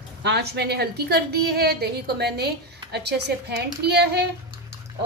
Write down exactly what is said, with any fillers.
आंच मैंने हल्की कर दी है। दही को मैंने अच्छे से फेंट लिया है